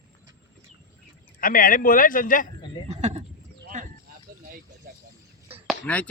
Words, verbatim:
આ મેડમ બોલાય સંજય નહીં